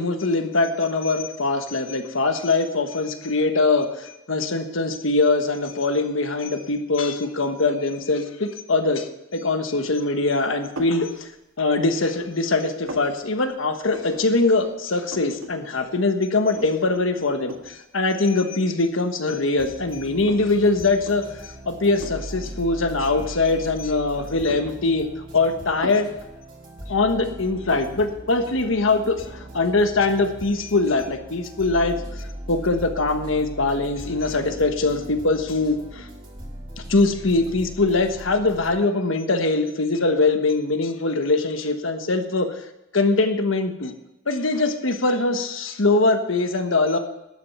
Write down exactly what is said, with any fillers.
emotional impact on our fast life. Like fast life often create a constant fears and a falling behind the people who compare themselves with others, like on social media, and feel uh, dis- dissatisfied even after achieving a success, and happiness become a temporary for them. And I think a peace becomes a rare, and many individuals that's a appear successful and outsides and uh, feel empty or tired on the inside. But firstly we have to understand the peaceful life. Like peaceful life focus the calmness, balance, inner satisfactions. People who choose pe- peaceful lives have the value of a mental health, physical well-being, meaningful relationships, and self uh, contentment too. But they just prefer the slower pace and the